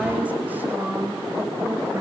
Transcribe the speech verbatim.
Nice song, of course.